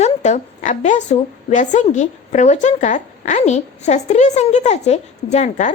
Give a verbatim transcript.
संत, अभ्यासू, व्यासंगी, प्रवचनकार आणि शास्त्रीय संगीताचे जाणकार